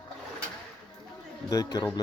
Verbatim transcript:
Деякі роблять